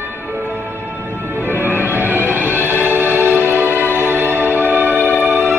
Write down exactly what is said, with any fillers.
(no speech)